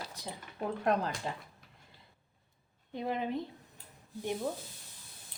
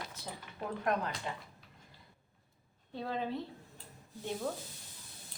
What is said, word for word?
আচ্ছা ওলফ্রাম আটা এবার আমি দেব